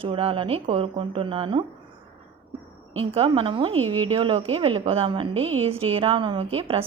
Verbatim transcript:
చూడాలని కోరుకుంటున్నాను. ఇంకా మనము ఈ వీడియోలోకి వెళ్ళిపోదామండి. ఈ శ్రీరామనవమికి ప్రసాదం